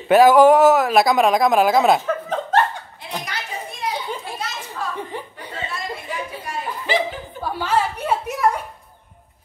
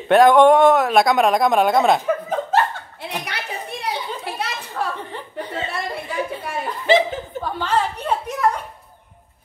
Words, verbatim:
Espera, oh, oh, oh, la cámara, la cámara, la cámara. El engancho, tira el engancho. Explotar el engancho, Karen. Mamá, tira, tira.